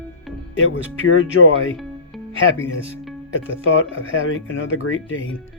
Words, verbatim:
It was pure joy, happiness at the thought of having another Great Dane